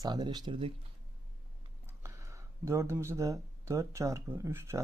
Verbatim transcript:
sadeleştirdik. dördümüzü de dört çarpı üç çarpı